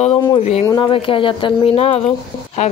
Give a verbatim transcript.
Todo muy bien. Una vez que haya terminado,